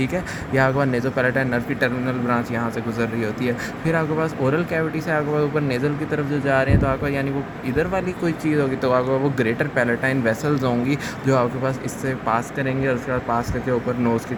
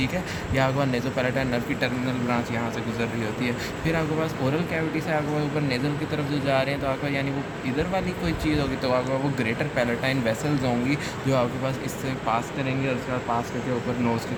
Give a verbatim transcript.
ठीक है। यहाँ आपके पास नेज़ोपैलेटाइन नर्व की टर्मिनल ब्रांच यहाँ से गुजर रही होती है। फिर आपके पास ओरल कैविटी से आपके पास ऊपर नेज़ल की तरफ जो जा रहे हैं तो आपका यानी वो इधर वाली कोई चीज़ होगी तो आपका वो ग्रेटर पैलेटाइन वेसल्स होंगी जो आपके पास इससे पास करेंगे और उसके बाद पास करके ऊपर नोज़ की